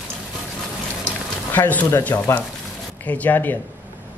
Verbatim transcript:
快速的搅拌，可以加点